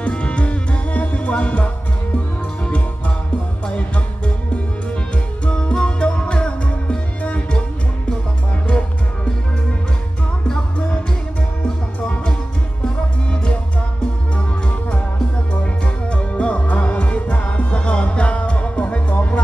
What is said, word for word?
วันละเดินทางไปทำบุญน้องจงแม่หนุ่มแก้ผลบุญตัวต่างบ้านรูปน้องจับมือที่มือต่างสองให้ยิ้มแต่รักทีเดียวกันอธิษฐานจะก่อนเจ้าอธิษฐานจะก่อนเจ้า